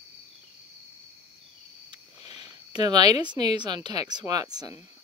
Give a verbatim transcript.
The latest news on Tex Watson.